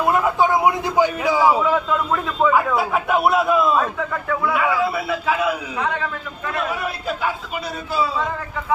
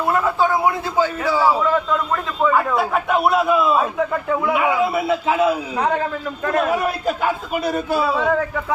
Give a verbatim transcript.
உலகத்தோட முடிஞ்சு போய்விடும் உலகத்தோடு முடிந்து போய்விடும் அடுத்த கட்ட உலகம் அடுத்த கட்ட உலகம் நரகம் என்னும் கடல் நரகம் என்னும் கடல் வரவைக்க காத்துக் கொண்டிருக்கும்